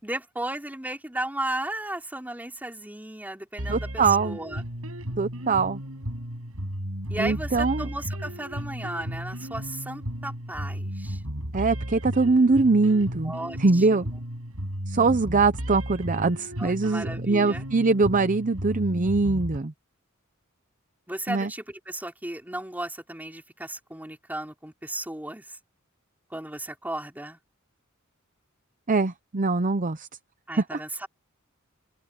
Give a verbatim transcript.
Depois ele meio que dá uma, ah, sonolênciazinha, dependendo da Total, pessoa. total. E aí você Então tomou seu café da manhã, né, na sua santa paz. É, porque aí tá todo mundo dormindo, entendeu? Ótimo. Só os gatos estão acordados, mas Nossa, os minha maravilha. filha e meu marido dormindo. Você é do Né. tipo de pessoa que não gosta também de ficar se comunicando com pessoas quando você acorda? É, não, não gosto. Ai, tá vendo, sa